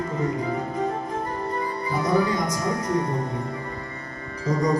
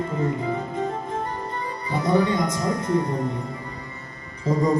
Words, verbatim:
কাতারানি আছাড় খেয়ে পড়লেন।